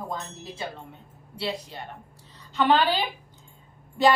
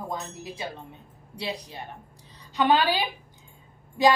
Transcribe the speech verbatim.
भगवान जी के चरणों में। जय सिया राम। हमारे